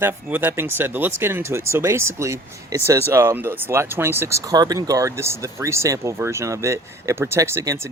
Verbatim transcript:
That, with that being said, let's get into it. So basically, it says um, it's Lat twenty-six Carbon Guard. This is the free sample version of it. It protects against